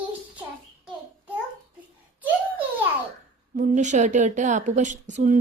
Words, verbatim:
മുന്ന് ഷർട്ട് ഇട്ട് അപ്പൂപ്പ